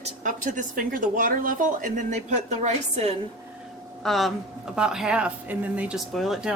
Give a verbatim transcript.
up to this finger, the water level, and then they put the rice in um, about half, and then they just boil it down.